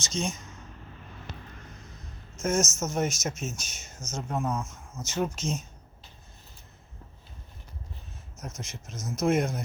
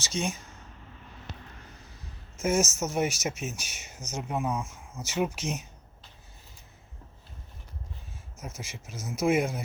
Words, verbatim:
T sto dwadzieścia pięć zrobiona od śrubki. Tak to się prezentuje.